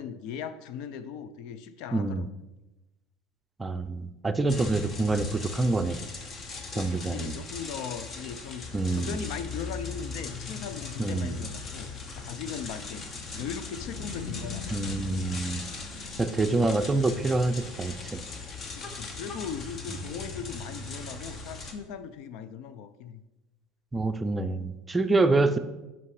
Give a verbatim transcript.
예약 잡는데도 되게 쉽지 않아 하더라고. 음, 아, 아직은 또 그래도 공간이 부족한 거네. 경기장이. 조금 더 이제 좀 음, 조변이 많이 들어가긴 했는데 행사도 굉장히 많이 음, 들어가고 아직은 막 이렇게 여유롭게 칠 정도는 된 거야. 음, 그러니까 대중화가 좀 더 필요하겠다, 이제. 그래도 요즘 동호인들도 많이 늘어나고 다 치는 사람들 되게 많이 늘어난 것 같긴 해. 어, 좋네. 칠 개월 배웠을